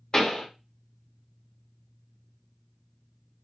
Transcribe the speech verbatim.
(no speech)